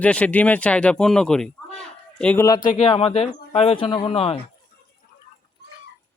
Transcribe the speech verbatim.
দেশে ডিমের চাহিদা পূর্ণ করি। এগুলা থেকে আমাদের পারিবারিক স্বর্ণপূর্ণ হয়।